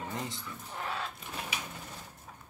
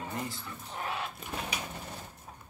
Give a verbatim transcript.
Ne istiyorsun?